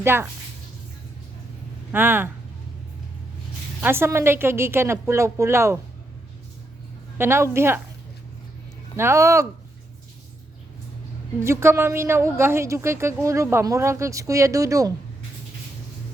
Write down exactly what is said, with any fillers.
Da. Ha. Asa man day kagikan nagpulaw-pulaw. Kanaog diha. Naog. Diyo ka mami na ugahi, diyo kay kagulo ba? Murag kag Kuya Dudong.